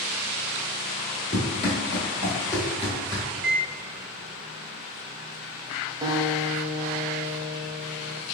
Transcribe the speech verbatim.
(no speech)